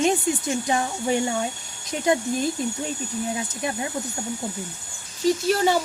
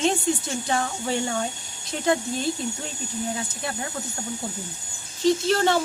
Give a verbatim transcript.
এই সিস্টেমটা ওয়েল হয় সেটা দিয়েই কিন্তু এই পিটুনিয়া গাছটাকে আপনারা প্রতিস্থাপন করবেন। তৃতীয় নাম্বার